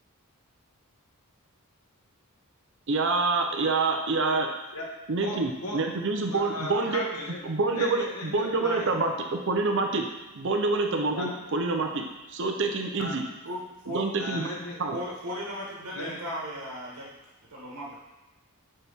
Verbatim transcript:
Yeah, yeah, yeah. Neki, ne produce bon bon de bon de bon de wala tabati polynomatic. Bon de wala tamahu polynomatic. So take it easy. Don't take it hard.